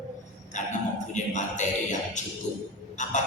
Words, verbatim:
karena mempunyai materi yang cukup. Apa